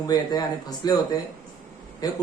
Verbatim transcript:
उभे येते आणि फसले होते.